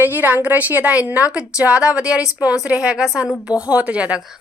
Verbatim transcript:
ਜੀ ਰੰਗ ਰਸ਼ੀਆ ਦਾ ਇੰਨਾ ਕੁ ਜ਼ਿਆਦਾ ਵਧੀਆ ਰਿਸਪੌਂਸ ਰਿਹਾ ਹੈਗਾ ਸਾਨੂੰ, ਬਹੁਤ ਜ਼ਿਆਦਾ।